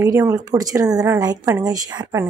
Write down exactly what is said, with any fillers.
Video உங்களுக்கு பிடிச்சிருந்ததுன்னா like பண்ணுங்கள், ஷேர் பண்ணுங்கள்.